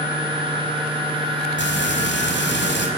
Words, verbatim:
(no speech)